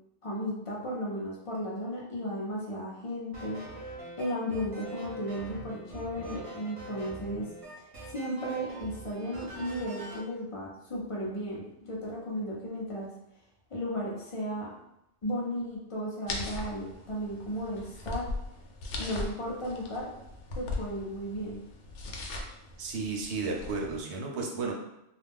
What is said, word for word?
Amita, por lo menos por la zona, iba demasiada gente, el ambiente, como te digo, súper chévere, entonces siempre está lleno y de hecho les va súper bien. Yo te recomiendo que mientras el lugar sea bonito, sea real, también como de estar, no importa el lugar, te puede ir muy bien. Sí, sí, de acuerdo, ¿sí o no? Pues bueno,